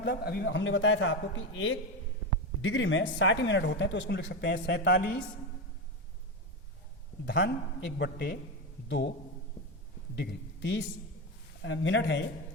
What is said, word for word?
मतलब अभी हमने बताया था आपको कि एक डिग्री में साठ मिनट होते हैं, तो इसको लिख सकते हैं सैंतालीस धन एक बट्टे दो डिग्री। तीस मिनट है